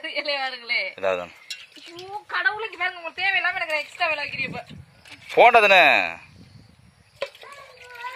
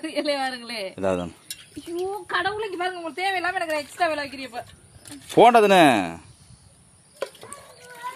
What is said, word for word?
கடவுளுக்கு பாருங்க, உங்களுக்கு தேவையில்லாம எனக்கு எக்ஸ்ட்ரா வேலை வைக்கிறீங்க. போண்டதுன்னு